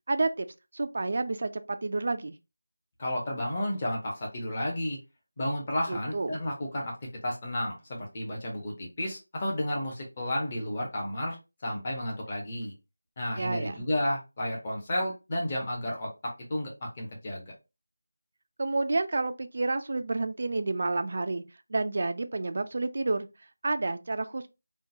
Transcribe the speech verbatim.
Ada tips supaya bisa cepat tidur lagi? Kalau terbangun, jangan paksa tidur lagi. Bangun perlahan Gitu. dan lakukan aktivitas tenang, seperti baca buku tipis atau dengar musik pelan di luar kamar sampai mengantuk lagi. Nah, Ya, hindari ya. juga layar ponsel dan jam agar otak itu nggak makin terjaga. Kemudian kalau pikiran sulit berhenti nih di malam hari dan jadi penyebab sulit tidur, ada cara khusus